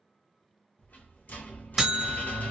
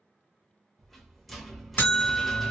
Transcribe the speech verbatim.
(no speech)